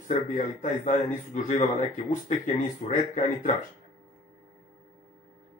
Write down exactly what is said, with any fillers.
Srbije, ali ta izdanja nisu doživjela neke uspehe, nisu retka ni tražena.